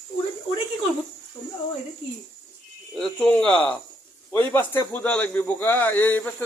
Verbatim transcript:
ওরে কি করবো তোমরা? ও এটা কি চোঙ্গা? ওই পাশ থেকে ফুদা লাগবে বোকা, এই পাশ